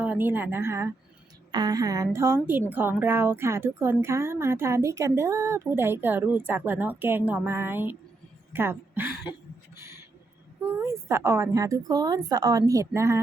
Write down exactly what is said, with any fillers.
นี่แหละนะคะอาหารท้องถิ่นของเราค่ะทุกคนคะมาทานด้วยกันเด้อผู้ใดก็รู้จักละเนาะแกงหน่อไม้ครับอุ้ยสะอ่อนค่ะทุกคนสะอ่อนเห็ดนะคะ